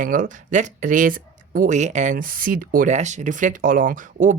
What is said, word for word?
angle. Let rays O A and C O dash reflect along O B